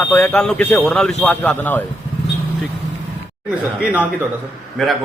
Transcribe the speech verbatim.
ਹੋਇਆ ਕੱਲ ਨੂੰ ਕਿਸੇ ਹੋਰ ਨਾਲ ਵਿਸ਼ਵਾਸਘਾਤ ਨਾ ਹੋਏ। ਠੀਕ। ਕੀ ਨਾਮ ਕੀ ਤੁਹਾਡਾ ਸਰ? ਮੇਰਾ